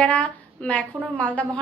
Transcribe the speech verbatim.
যারা এখনও মালদা